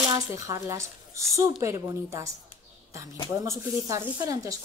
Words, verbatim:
dejarlas súper bonitas. También podemos utilizar diferentes